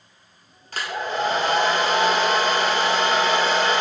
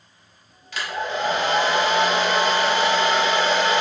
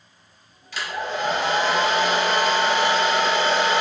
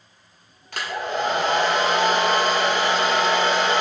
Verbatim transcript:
(no speech)